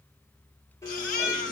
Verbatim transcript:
(no speech)